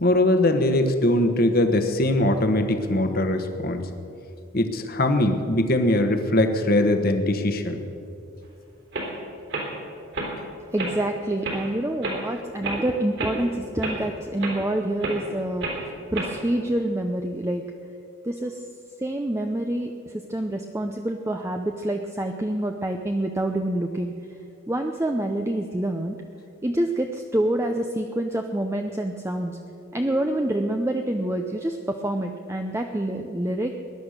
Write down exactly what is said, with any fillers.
Moreover, the lyrics don't trigger the same automatic motor response. Its humming became a reflex rather than decision. Exactly, and you know what's another important system that's involved here is uh, procedural memory. Like this is same memory system responsible for habits like cycling or typing without even looking. Once a melody is learned, it just gets stored as a sequence of moments and sounds, and you don't even remember it in words. You just perform it, and that ly- lyric